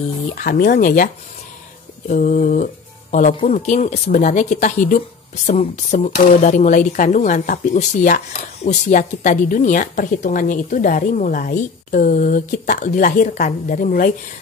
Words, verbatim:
hamilnya ya. E, walaupun mungkin sebenarnya kita hidup sem, sem, e, dari mulai di kandungan, tapi usia usia kita di dunia perhitungannya itu dari mulai e, kita dilahirkan, dari mulai